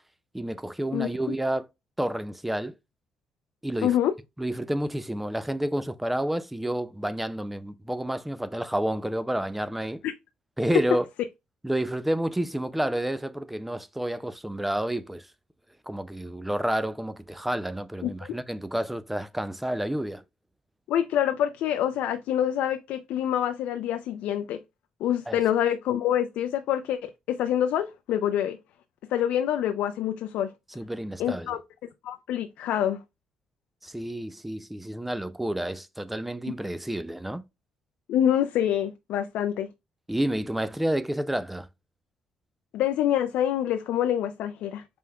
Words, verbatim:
y me cogió una Ujú, lluvia torrencial y lo ujú. disfruté, lo disfruté muchísimo. La gente con sus paraguas y yo bañándome. Un poco más y me faltaba el jabón, creo, para bañarme ahí. Pero Sí. lo disfruté muchísimo, claro, y debe ser porque no estoy acostumbrado y pues como que lo raro como que te jala, ¿no? Pero me imagino que en tu caso estás cansada de la lluvia. Uy, claro, porque, o sea, aquí no se sabe qué clima va a ser al día siguiente. Ah, Usted no es- sabe cómo vestirse porque está haciendo sol, luego llueve. Está lloviendo, luego hace mucho sol. Súper inestable. Entonces es complicado. Sí, sí, sí, sí, es una locura, es totalmente impredecible, ¿no? Ujú, sí, bastante. Y dime, ¿y tu maestría de qué se trata? De enseñanza de inglés como lengua extranjera.